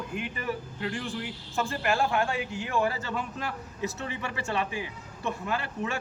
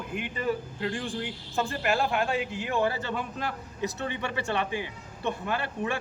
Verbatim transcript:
Heat produce हुई। सबसे पहला फ़ायदा एक ये और है, जब हम अपना स्टोर रीपर पे चलाते हैं तो हमारा कूड़ा